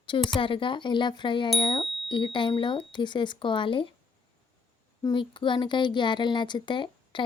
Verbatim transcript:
చూసారుగా ఎలా ఫ్రై అయ్యాయో. ఈ టైంలో తీసేసుకోవాలి. మీకు కనుక ఈ గారెలు నచ్చితే